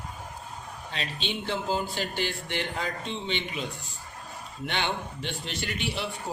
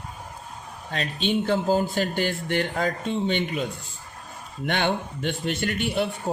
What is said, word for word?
And in compound sentence there are two main clauses. Now the speciality of